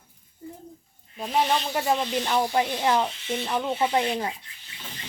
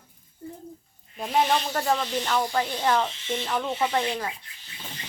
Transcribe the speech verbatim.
เดี๋ยวแม่นกมันก็จะมาบินเอาไปเอาบินเอาลูกเข้าไปเองแหละ